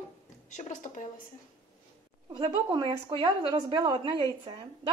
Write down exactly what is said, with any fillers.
щоб розтопилося. В глибокому миску я розбила одне яйце.